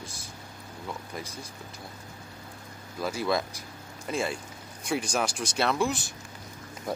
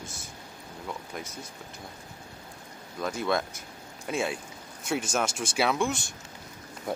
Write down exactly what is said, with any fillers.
It's in a lot of places, but uh, bloody wet. Anyway, three disastrous gambles.